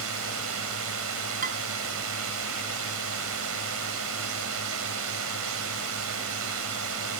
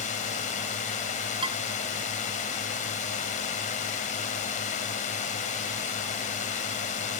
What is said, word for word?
(no speech)